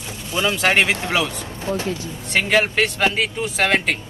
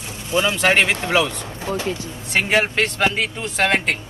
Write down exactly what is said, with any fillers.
Poonam sari with blouse okay ji single piece बंदी to seventy